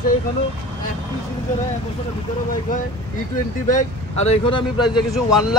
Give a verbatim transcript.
এইখানেও একটি সিরিজের হয়, এক বছরের ভিতরে বাইক হয় ই টোয়েন্টি বাইক। আর এখানে আমি প্রাইস রেখেছি ওয়ান লাখ